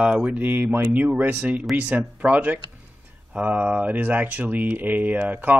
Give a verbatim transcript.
uh, with the, my new recent, recent project. Uh, it is actually a uh,